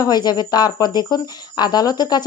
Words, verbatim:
হয়ে যাবে। তারপর দেখুন আদালতের কাছে